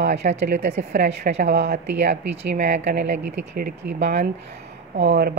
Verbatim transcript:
आशा चले तो ऐसे फ्रेश फ्रेश हवा आती है। अब पीछे मैं करने लगी थी खिड़की बंद और